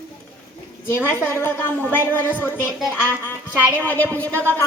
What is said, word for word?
जेव्हा सर्व काम मोबाईलवरच होते तर शाळेमध्ये पुस्तकं